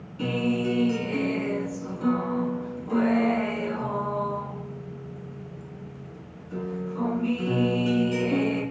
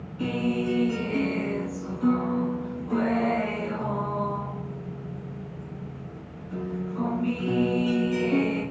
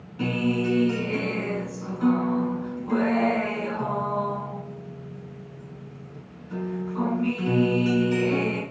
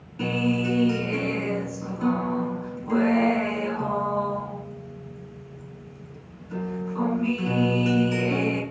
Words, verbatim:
It's a long way home for me.